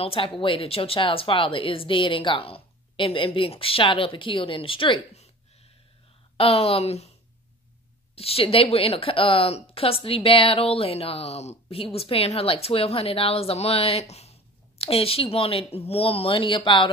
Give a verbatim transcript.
no type of way that your child's father is dead and gone and, and being shot up and killed in the street. Um, they were in a uh, custody battle, and um, he was paying her like twelve hundred dollars a month, and she wanted more money up out of